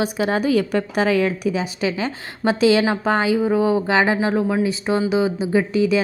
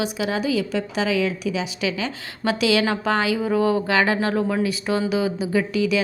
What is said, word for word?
ಅದಕ್ಕೋಸ್ಕರ ಅದು F F ಥರ ಹೇಳ್ತಿದೆ ಅಷ್ಟೇ. ಮತ್ತು ಏನಪ್ಪ ಇವರು ಗಾರ್ಡನ್ನಲ್ಲೂ ಮಣ್ಣು ಇಷ್ಟೊಂದು ಗಟ್ಟಿ ಇದೆ